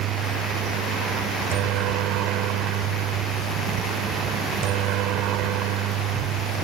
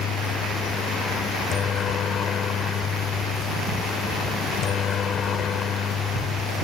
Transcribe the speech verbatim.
(no speech)